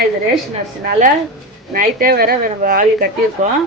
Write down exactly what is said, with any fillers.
இது ரேஷன் அரிசினால நைட்டே வேற நம்ம ஆவி கட்டியிருக்கோம்.